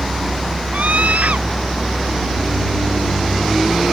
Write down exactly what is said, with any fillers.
(no speech)